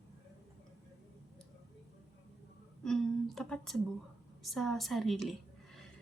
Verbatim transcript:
Hmm, tapat sa bu sa sarili.